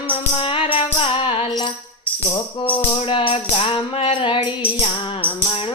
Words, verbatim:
મારા વાલા ગોકુળ ગામ રળિયા